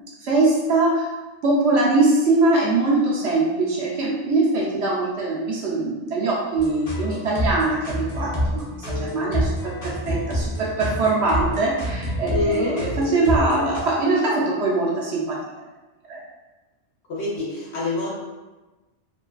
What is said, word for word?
Festa popolarissima e molto semplice, che in effetti da un ita visto dagli occhi di un'italiana che è abituata insomma a questa Germania super perfetta, super performante, ehm, faceva fa in realtà ha fatto poi molta simpatia, devo dire. Ecco vedi, alle vol